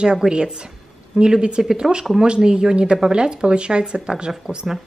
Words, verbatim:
Огурец. Не любите петрушку, можно ее не добавлять, получается также вкусно.